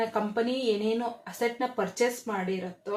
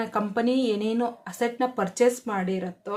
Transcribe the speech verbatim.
company ಏನೇನು asset ನ purchase ಮಾಡಿರತ್ತೋ